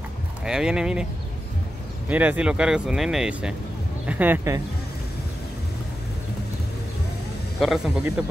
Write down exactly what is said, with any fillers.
Allá viene, mire. Mire, así lo carga su nene, dice. Corres un poquito.